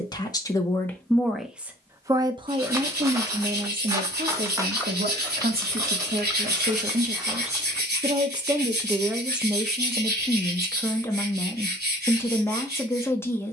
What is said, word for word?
attached to the word mores. For I apply not only to manners in their purpose of what constitutes the character of social intercourse, but I extend it to the various notions and opinions current among men, and to the mass of those ideas